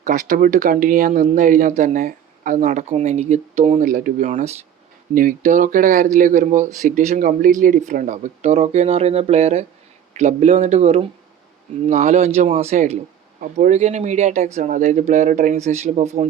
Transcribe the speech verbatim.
കഷ്ടപ്പെട്ട് കണ്ടിന്യൂ ചെയ്യാൻ നിന്ന് കഴിഞ്ഞാൽ തന്നെ അത് നടക്കുമെന്ന് എനിക്ക് തോന്നുന്നില്ല, ടു ബി ഓണസ്റ്റ്. ഇനി വിക്ടർ റോക്കയുടെ കാര്യത്തിലേക്ക് വരുമ്പോൾ സിറ്റുവേഷൻ കംപ്ലീറ്റ്ലി ഡിഫറെൻ്റ് ആണ്. വിക്ടർ റോക്ക എന്ന് പറയുന്ന പ്ലെയർ ക്ലബ്ബിൽ വന്നിട്ട് വെറും നാലോ അഞ്ചോ മാസമേ ആയിട്ടുള്ളൂ. അപ്പോഴേക്കും തന്നെ മീഡിയ അറ്റാക്സ് ആണ്. അതായത് പ്ലെയർ ട്രെയിനിങ് സെഷനിൽ പെർഫോം